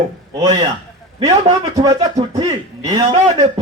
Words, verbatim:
oya niyo mpamvu tubaza tuti none